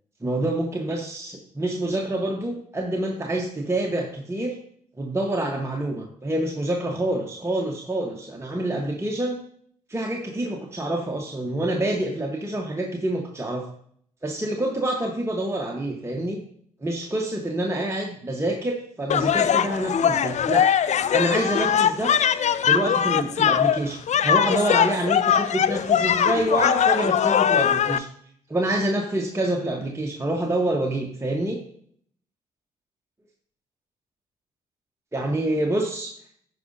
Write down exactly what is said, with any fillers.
الموضوع ممكن بس مش مذاكرة برضه قد ما أنت عايز تتابع كتير وتدوّر على معلومة، هي مش مذاكرة خالص، خالص، خالص. أنا عامل الapplication في حاجات كتير ما كنتش أعرفها أصلًا، وأنا بادئ في الapplication حاجات كتير ما كنتش أعرفها، بس اللي كنت باعطل فيه بادوّر عليه فاهمني؟ مش قصة إن أنا قاعد باذاكر فأنا ذاكرت ده هانفذ ده، لأ، أنا عايز أنفذ ده دلوقتي في ال في الapplication هاروح أدوّر عليه على النت أشوف بيتنفذ إزاي وأعرف وآجي أنفذه في الapplication. طب أنا عايز أنفذ كذا في الapplication هاروح أدوّر وأجيب فاهمني؟ يعني بُص